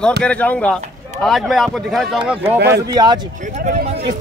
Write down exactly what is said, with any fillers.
और कहना चाहूँगा, आज मैं आपको दिखाना चाहूँगा गौ बस भी आज